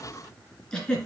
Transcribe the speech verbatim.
(no speech)